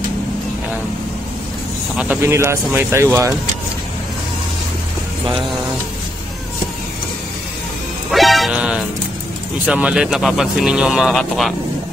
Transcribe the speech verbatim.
Ayan. Sa katabi nila sa may Taiwan. Ba Ayan. Isa maliit na papansinin nyo mga katuka.